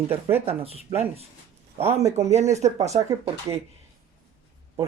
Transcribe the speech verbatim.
interpretan a sus planes. Ah, oh, me conviene este pasaje porque, porque